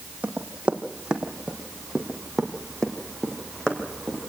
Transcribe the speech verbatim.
(no speech)